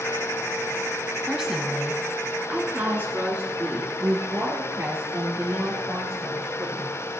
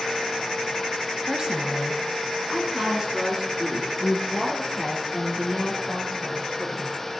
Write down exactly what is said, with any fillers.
Personally, I class roast beef with watercress and delayed oyster pudding.